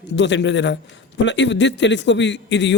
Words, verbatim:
दो सेंटीमीटर दे रहा है। मतलब इफ दिस टेलीस्कोप इज